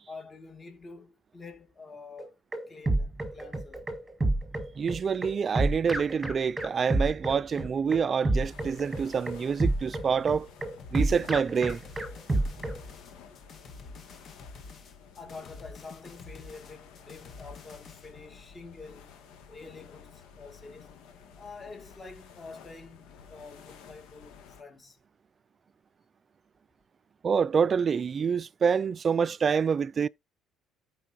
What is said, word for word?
or do you need to let uh, clean cleanser? Usually, I need a little break. I might watch a movie or just listen to some music to spot off, reset my brain. I thought that I something feel a bit deep after finishing a really good uh, series. Uh, it's like uh, saying uh, goodbye to friends. Oh, totally. You spend so much time with it.